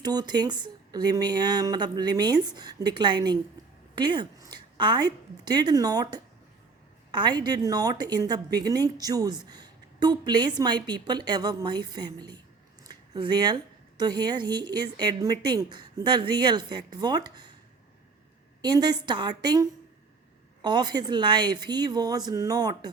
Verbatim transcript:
two things remain, uh, remains declining. Clear? I did not I did not in the beginning choose to place my people above my family. Real. So here he is admitting the real fact. What? In the starting of his life, he was not